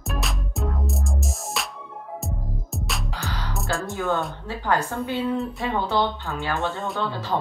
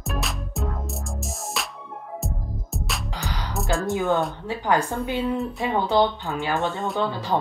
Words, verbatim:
好緊要啊！呢排身邊聽好多朋友或者好多嘅同